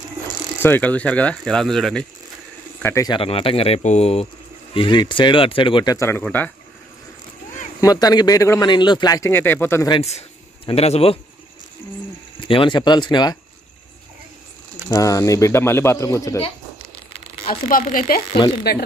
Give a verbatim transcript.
So ఇక్కడ చూశారు కదా ఎలా ఉందో చూడండి, కట్టేశారనమాట. ఇంకా రేపు ఇటు సైడ్ అటు సైడ్ కొట్టేస్తారనుకుంటా. మొత్తానికి బయట కూడా మన ఇంట్లో ప్లాస్టింగ్ అయితే అయిపోతుంది ఫ్రెండ్స్. అంతేనా సుబ్బు? ఏమైనా చెప్పదలుచుకునేవా? నీ బిడ్డ మళ్ళీ బాత్రూమ్ కూర్చుంటుంది.